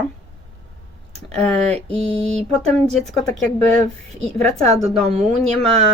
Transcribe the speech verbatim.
I potem dziecko tak jakby wraca do domu, nie ma